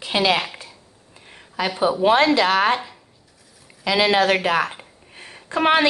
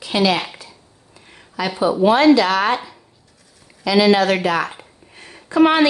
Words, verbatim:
connect. I put one dot and another dot. Come on.